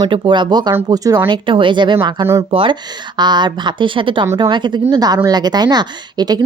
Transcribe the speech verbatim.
Tomato পোড়াবো, কারণ প্রচুর অনেকটা হয়ে যাবে মাখানোর পর। আর ভাতের সাথে টমেটো মাখা খেতে কিন্তু দারুণ লাগে, তাই না? এটা কিন্তু